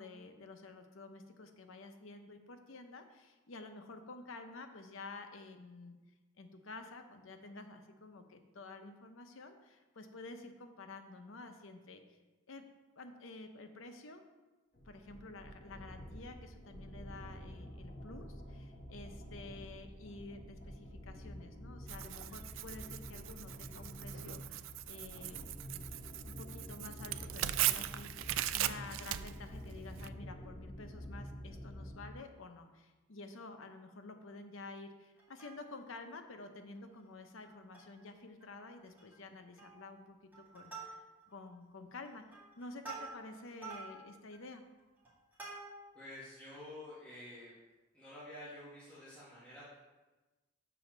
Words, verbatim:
de, de los electrodomésticos que vayas viendo y por tienda, y a lo mejor con calma, pues ya en, en tu casa, cuando ya tengas así como que toda la información, pues puedes ir comparando, ¿no? Así entre el, eh, el precio, por ejemplo, la, la garantía, que eso también le da eh, el plus, este, y de especificaciones, ¿no? O sea, a lo mejor puede ser que alguno tenga un precio eh, un poquito más alto, pero una gran ventaja que digas, ay, mira, por mil pesos más esto nos vale o no. Y eso a lo mejor lo pueden ya ir haciendo con calma, pero teniendo como esa información ya filtrada y después ya analizarla un poquito con, con, con calma. No sé qué te parece esta idea. Pues yo eh, no lo había yo visto de esa manera.